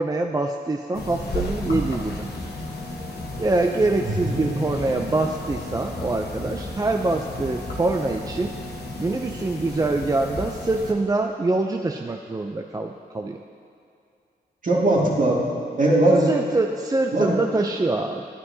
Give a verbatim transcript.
kornaya bastıysan haftanın yedi günü. Veya gereksiz bir kornaya bastıysa o arkadaş her bastığı korna için minibüsün güzergahında sırtında yolcu taşımak zorunda kal kalıyor. Çok mantıklı abi. Evet, sırtı, sırtında taşıyor abi.